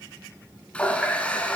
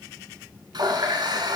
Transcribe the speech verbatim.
(no speech)